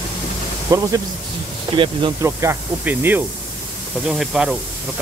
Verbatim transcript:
Quando você estiver precisando trocar o pneu, fazer um reparo, trocar